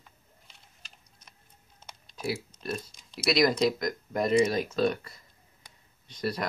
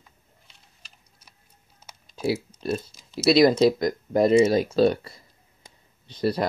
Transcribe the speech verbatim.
Take this. You could even tape it better. Like, look. This is how.